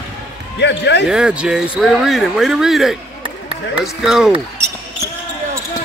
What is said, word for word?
Yeah, Jace. Yeah, Jace. Way to read it. Way to read it. Let's go.